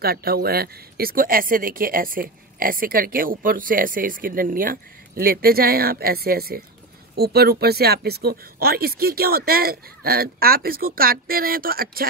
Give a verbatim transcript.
काटा हुआ है। इसको ऐसे देखिए, ऐसे ऐसे करके ऊपर से ऐसे इसकी डंडियां लेते जाएं आप, ऐसे ऐसे ऊपर ऊपर से आप इसको। और इसकी क्या होता है, आप इसको काटते रहें तो अच्छा